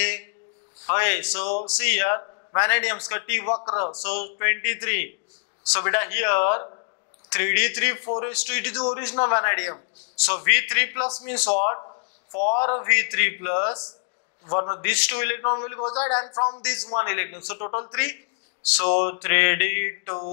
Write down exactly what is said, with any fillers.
Okay, so see here, vanadium Skati Vakra, so twenty-three. So beta here three D three four is to it is the original vanadium. So V three plus means what? For V three plus, one of these two electron will go outside and from this one electron. So total three. So three D two.